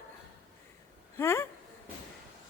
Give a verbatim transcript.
হ্যাঁ